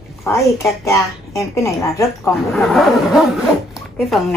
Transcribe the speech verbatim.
Phá y ca ca. Em cái này là rất còn rất là ngon. Cái phần này